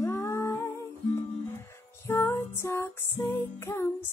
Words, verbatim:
right. Your toxic comes